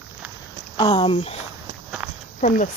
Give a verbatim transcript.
um, from the